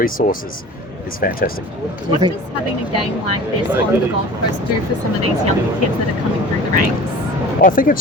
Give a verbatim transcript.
resources is fantastic. What does having a game like this on the Gold Coast do for some of these younger kids that are coming through the ranks? I think it's